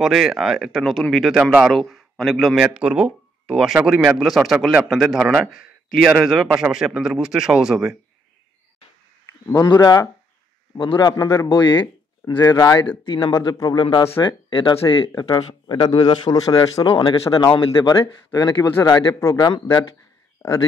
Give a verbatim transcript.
পরে একটা নতুন ভিডিওতে আমরা আরও অনেকগুলো ম্যাথ করব। তো আশা করি ম্যাথগুলো চর্চা করলে আপনাদের ধারণা ক্লিয়ার হয়ে যাবে, পাশাপাশি আপনাদের বুঝতে সহজ হবে। বন্ধুরা বন্ধুরা আপনাদের বইয়ে যে রাইট তিন নাম্বার যে প্রবলেমটা আছে এটা আছে একটা, এটা দু হাজার ষোলো সালে আসছিলো, অনেকের সাথে নাও মিলতে পারে। তো এখানে কি বলছে, রাইট এ প্রোগ্রাম দ্যাট